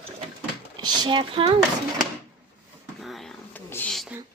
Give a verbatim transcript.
Şey yapar mısın? Ay aldım işte.